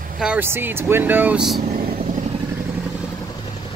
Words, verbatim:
Power seats, windows.